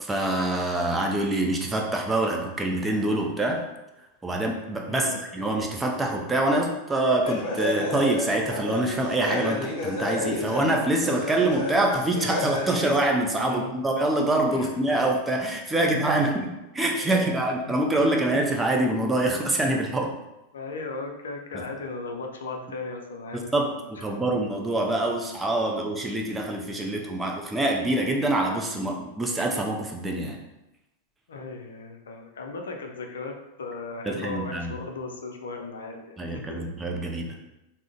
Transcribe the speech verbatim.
فقعد يقول لي مش تفتح بقى والكلمتين دول وبتاع. وبعدين ب- بس يعني هو مش تفتح وبتاع، وانا يا اسطى كنت طيب ساعتها، فاللي هو انا مش فاهم اي حاجه. لو انت انت عايز ايه؟ فهو انا لسه بتكلم وبتاع، ففي بتاع تلتاشر واحد من صحابه طب يلا ضرب وخناقه وبتاع. في إيه يا جدعان؟ في إيه يا جدعان؟ انا ممكن اقول لك انا اسف عادي والموضوع يخلص يعني بالحب. ايوه اوكي اوكي عادي، لو ماتش بعض تاني مثلا عادي. بالظبط. وكبروا الموضوع بقى، والصحاب وشلتي دخلت في شلتهم بعد خناقه كبيره جدا على بص بص ادفع موقف في الدنيا يعني. ايوه فاهمك. عامة كانت ذكريات آه، كانت حلوة حلوه ووحشة يعني. برضه، بس مش مهم، عادي يعني. هي كانت ذكريات جميله.